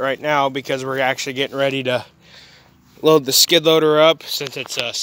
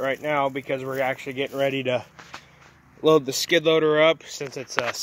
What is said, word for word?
right now because we're actually getting ready to load the skid loader up since it's a